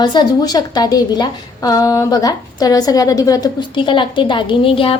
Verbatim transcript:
सजवू शकता देवीला. बघा, तर सगळ्यात आधी व्रतपुस्तिका लागते, दागिने घ्या,